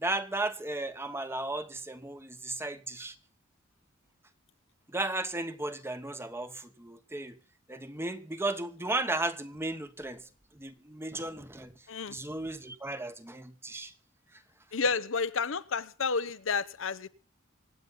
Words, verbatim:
that that um amala or the semo is the side dish. Go and ask anybody that knows about food will tell you that the main, because the, the one that has the main nutrients, the major nutrient Mm. is always required as the main dish. Yes, but you cannot classify only that as the